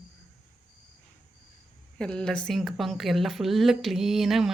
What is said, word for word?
ಎಲ್ಲ ಸಿಂಕ್ ಪಂಕ್ ಎಲ್ಲ ಫುಲ್ ಕ್ಲೀನಾಗಿ